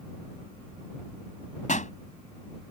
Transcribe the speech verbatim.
(no speech)